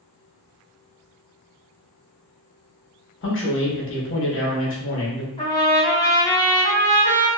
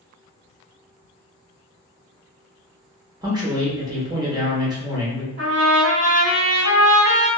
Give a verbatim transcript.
Punctually at the appointed hour next morning, the